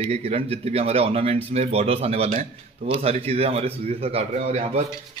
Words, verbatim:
देखिए किरण, जितने भी हमारे ऑर्नामेंट्स में बॉर्डर्स आने वाले हैं तो वो सारी चीज़ें हमारे सूजी से काट रहे हैं। और यहाँ पर